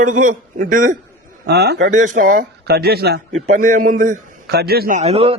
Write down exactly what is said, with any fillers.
అడుగు ఇంటిది కట్ చేసినావా? కట్ చేసిన. ఈ పని ఏముంది? కట్ చేసిన.